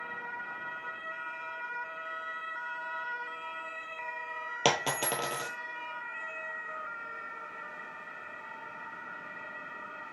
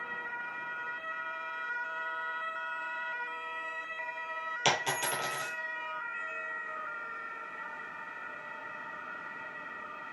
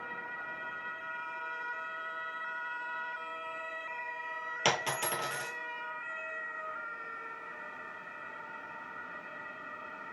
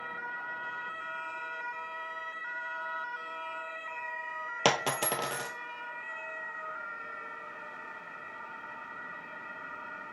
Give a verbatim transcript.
(no speech)